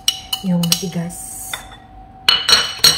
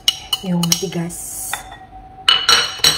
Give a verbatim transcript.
yung matigas.